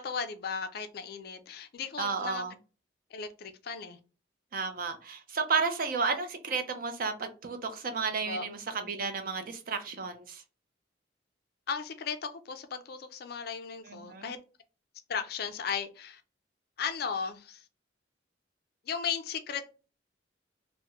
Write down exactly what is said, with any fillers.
Tuwa 'di ba kahit mainit, hindi ko nakaka Oo. electric fan, eh. Tama. So, para sa'yo anong sikreto mo sa pagtutok sa mga layunin mo sa Oo. kabila ng mga distractions? Ang sikreto ko po sa pagtutok sa mga layunin ko Mhm. kahit may distractions ay ano yung main secret